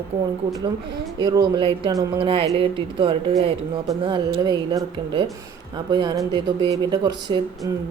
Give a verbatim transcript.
കോണിക്കൂട്ടിലും ഈ റൂം ലൈറ്റാണ് ഉമ്മ ഇങ്ങനെ അയൽ കെട്ടിയിട്ട് തോരട്ടുകയായിരുന്നു. അപ്പോൾ ഇന്ന് നല്ല വെയിലിറക്കുന്നുണ്ട്. അപ്പോൾ ഞാൻ എന്ത് ചെയ്തു, ബേബീൻ്റെ കുറച്ച്